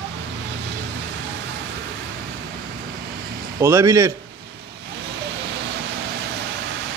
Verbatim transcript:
Olabilir.